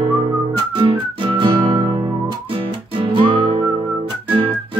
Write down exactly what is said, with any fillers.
(no speech)